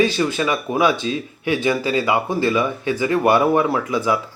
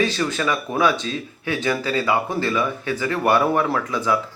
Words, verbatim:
शिवसेना कोणाची हे जनतेने दाखवून दिलं. हे जरी वारंवार म्हटलं जात